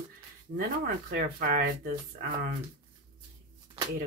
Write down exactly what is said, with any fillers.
And then I want to clarify this um, Eight